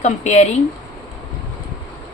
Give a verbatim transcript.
comparing